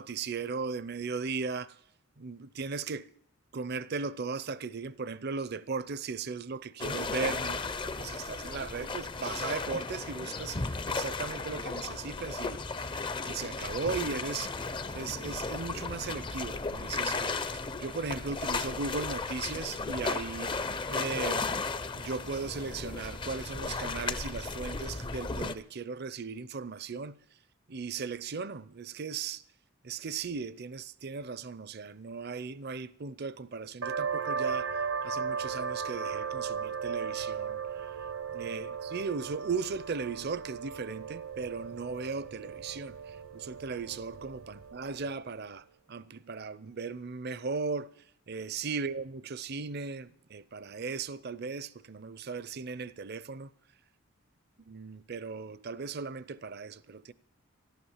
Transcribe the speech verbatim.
noticiero de mediodía, tienes que comértelo todo hasta que lleguen, por ejemplo, los deportes, si eso es lo que quieres ver, ¿no? Si estás en la red, pues vas a deportes y buscas exactamente lo que necesitas y, y se acabó, y eres es, es, es mucho más selectivo. Entonces, yo, por ejemplo, utilizo Google Noticias y ahí eh, yo puedo seleccionar cuáles son los canales y las fuentes de donde quiero recibir información y selecciono. Es que es Es que sí, tienes, tienes razón, o sea, no hay, no hay punto de comparación. Yo tampoco, ya hace muchos años que dejé de consumir televisión. Eh, sí, uso, uso el televisor, que es diferente, pero no veo televisión. Uso el televisor como pantalla para, ampli, para ver mejor. Eh, sí veo mucho cine, eh, para eso tal vez, porque no me gusta ver cine en el teléfono, mm, pero tal vez solamente para eso, pero tiene